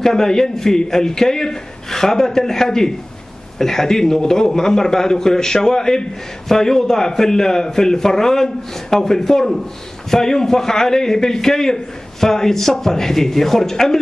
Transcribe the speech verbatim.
كما ينفي الكير خبث الحديد. الحديد نوضعوه معمر بهذوك الشوائب فيوضع في في الفران أو في الفرن فينفخ عليه بالكير فيتصفى الحديد يخرج أملح